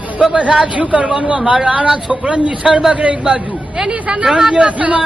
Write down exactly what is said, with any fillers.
તો પછી આ શું કરવાનું અમારે? આના છોકરાની નિશાળ બગડે એક બાજુ ત્રણ દિવસથી